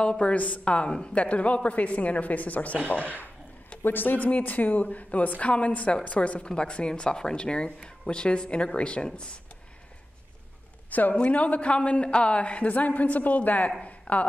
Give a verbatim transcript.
developers, um, that the developer-facing interfaces are simple, which leads me to the most common so source of complexity in software engineering, which is integrations. So we know the common uh, design principle that uh,